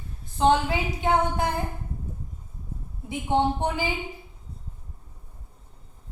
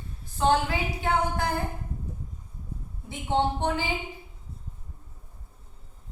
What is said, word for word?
Solvent क्या होता है? The component